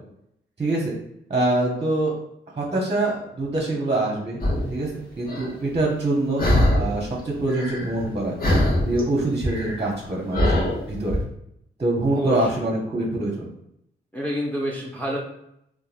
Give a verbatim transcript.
ঠিক আছে? আ তো হতাশা, দুর্দশা এগুলো আসবে। ঠিক আছে? কিন্তু এটার জন্য আ সবচেয়ে প্রয়োজন হচ্ছে ভ্রমণ করা। এই ওষুধ হিসেবে যেন কাজ করে মানুষের ভিতরে। তো ভ্রমণ করা আসলে অবশ্যই। অনেক খুবই প্রয়োজন। এটা কিন্তু বেশ ভালো